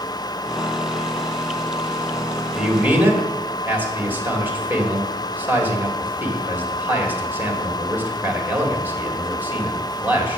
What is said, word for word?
Do you mean it? Asked the astonished Phelan, sizing up the thief as the highest example of aristocratic elegance he had ever seen in the flesh.